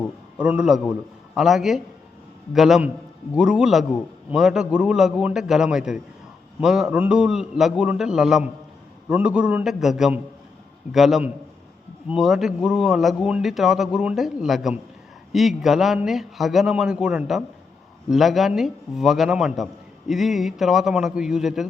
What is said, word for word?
రెండు లఘువులు. అలాగే గలం గురువు లఘువు. మొదట గురువు లఘువు ఉంటే గలం అవుతుంది. మొద రెండు లఘువులు ఉంటే లలం, రెండు గురువులు ఉంటే గగం గలం. మొదటి గురువు లఘువు ఉండి తర్వాత గురువు ఉంటే లగం. ఈ గలాన్ని హగనం అని కూడా అంటాం, లగాన్ని వగనం అంటాం. ఇది తర్వాత మనకు యూజ్ అవుతుంది.